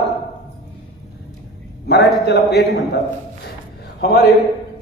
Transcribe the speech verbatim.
मराठी त्याला पेठ म्हणतात. हमारे